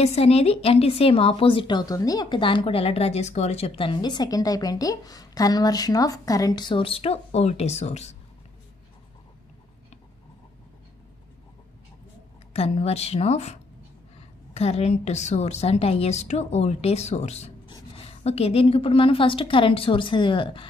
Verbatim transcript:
Yes అనేది అంటే same opposite అవుతుంది. ఓకే, దాన్ని కూడా ఎలా డ్రా చేసుకోవాలో చెప్తానండి. సెకండ్ టైప్ ఏంటి, conversion of current source to voltage source. Conversion of current source అంటే is to voltage source. Okay, దీనికి ఇప్పుడు మనం ఫస్ట్ కరెంట్ సోర్స్